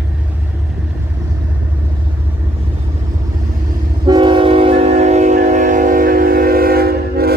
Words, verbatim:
(no speech)